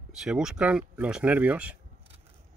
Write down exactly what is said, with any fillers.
se buscan los nervios